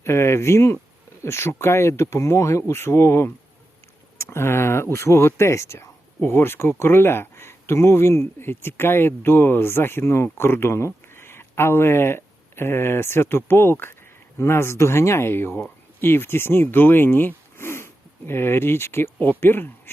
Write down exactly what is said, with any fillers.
він шукає допомоги у свого, у свого тестя, угорського короля. Тому він тікає до західного кордону, але Святополк наздоганяє його. І в тісній долині річки Опір,